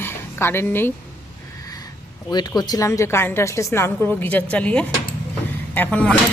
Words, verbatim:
Current নেই, wait করছিলাম যে কারেন্ট আসলে স্নান করবো গিজার চালিয়ে। এখন মনে হয়